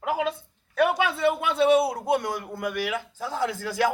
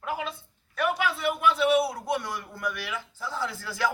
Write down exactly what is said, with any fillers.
Unaona? Ewe kwanza ewe kwanza wewe ulikuwa umevela. Sasa kanisa